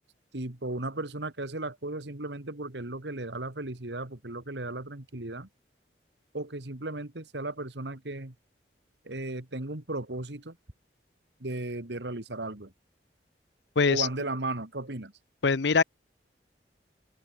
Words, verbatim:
Tipo, una persona que hace las cosas simplemente porque es lo que le da la felicidad, porque es lo que le da la tranquilidad, o que simplemente sea la persona que eh, tenga un propósito de, de realizar algo, o Pues, van de la mano. ¿Qué opinas? pues mira.